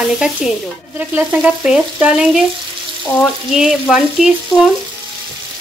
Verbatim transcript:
खाने का चेंज होगा। अदरक लहसुन का पेस्ट डालेंगे और ये वन टीस्पून